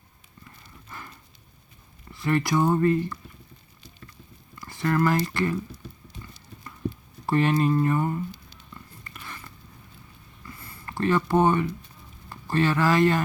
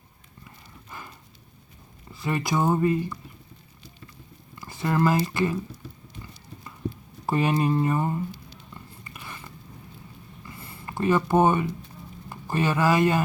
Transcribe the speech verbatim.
Sir Joey, Sir Michael, Kuya Ninyo, Kuya Paul, Kuya Ryan,